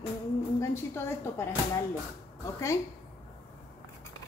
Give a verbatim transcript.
un, un ganchito de esto para jalarlo, ¿ok?